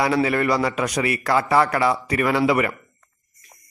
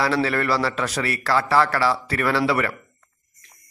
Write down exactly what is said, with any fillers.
നിലവിൽ വന്ന ട്രഷറി കാട്ടാക്കട, തിരുവനന്തപുരം.